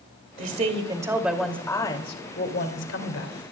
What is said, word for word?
They say he can tell by one's eyes what one is coming back.